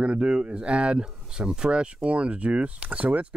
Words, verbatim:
we're going to do is add some fresh orange juice. So it's